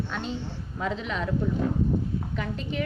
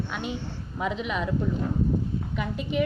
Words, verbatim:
అని మరుదుల అరుపులు. కంటికే